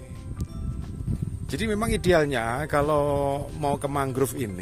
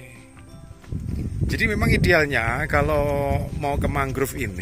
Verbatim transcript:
Jadi memang idealnya kalau mau ke mangrove ini